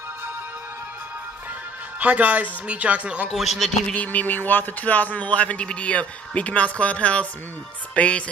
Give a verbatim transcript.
Hi guys, it's me, Jackson, Uncle, wishing the D V D Mimi Wath, the two thousand eleven D V D of Mickey Mouse Clubhouse, Space,